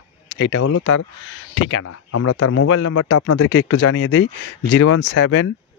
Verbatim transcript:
এটা হলো তার ঠিকানা। আমরা তার মোবাইল নাম্বারটা আপনাদেরকে একটু জানিয়ে দিই, জিরো ওয়ান সেভেন